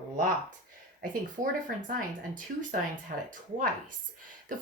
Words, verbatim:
a lot. I think four different signs, and two signs had it twice. The